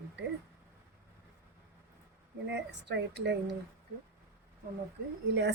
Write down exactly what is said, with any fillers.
എന്നിട്ട് ഇങ്ങനെ സ്ട്രൈറ്റ് ലൈനിലേക്ക് നമുക്ക് ഈ